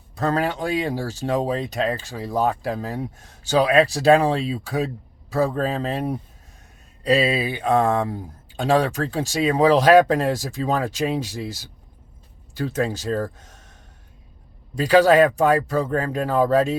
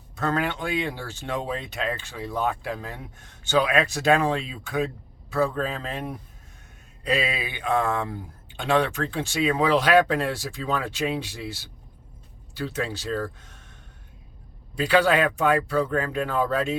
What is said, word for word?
permanently, and there's no way to actually lock them in. So accidentally you could program in a um, another frequency, and what will happen is, if you want to change these two things here, because I have five programmed in already,